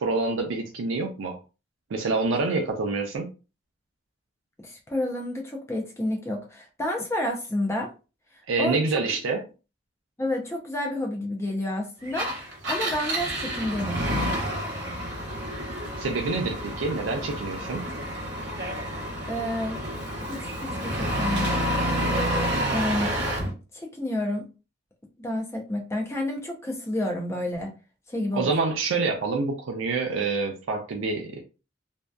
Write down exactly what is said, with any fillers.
Spor alanında bir etkinliği yok mu? Mesela onlara niye katılmıyorsun? Spor alanında çok bir etkinlik yok. Dans var aslında. E, ne O güzel çok işte. evet çok güzel bir hobi gibi geliyor aslında. Ama ben biraz çekingeniz. Sebebi nedir peki? Neden çekiniyorsun? Ee, üç, üç buçuk Yani çekiniyorum dans etmekten. Kendimi çok kasılıyorum böyle şey gibi O olur. zaman şöyle yapalım. Bu konuyu e, farklı bir